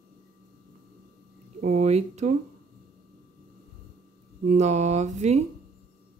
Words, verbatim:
oito, nove,